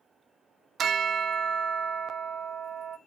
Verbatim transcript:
(no speech)